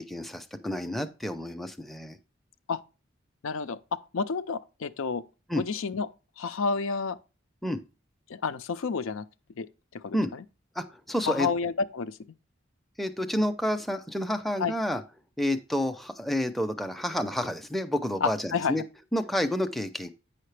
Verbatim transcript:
験させたくないなって思いますね。あ、なるほど。あ、もともと、えっと、ご自うん。身の母親うん。じゃ、あの、祖父母じゃなくてってことうん。ですかね？あ、そうそう、え母親がってことですよね？えっと、うちのお母さんうちの母はい。が、えっと、はえっと、だから母の母ですね、僕のおばああ、ちゃんはいはいはい。ですね、の介護の経験